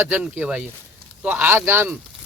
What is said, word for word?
જન કહેવાય. તો આ ગામ